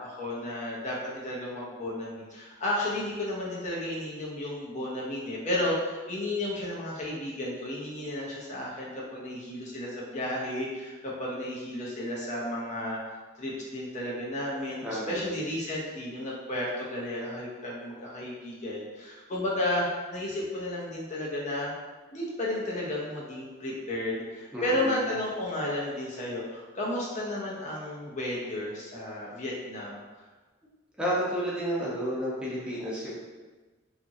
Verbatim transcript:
ako na dapat din talagang mag-Bonamine. Actually, hindi ko naman din talaga iniinom yung Bonamine, eh, pero iniinom siya ng mga kaibigan ko. Hiningi nila siya sa akin kapag nahihilo sila sa biyahe, kapag nahihilo sila sa mga trips din talaga namin. okey. Especially recently nung nag-Puerto Galera kami kaming magkakaibigan. Kumbaga, naisip ko na lang din talaga na need pa din talagang maging prepared. Pero Mm. matanong ko nga lang din sa'yo, kamusta naman ang weather sa Vietnam? Ah, katulad din ng ano, ng Pilipinas,